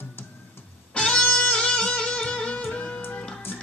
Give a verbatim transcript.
(no speech)